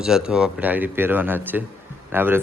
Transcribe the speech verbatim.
જાતો આપણે આડી પહેરવાના છે આપણે